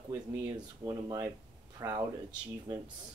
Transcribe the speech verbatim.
With me is one of my proud achievements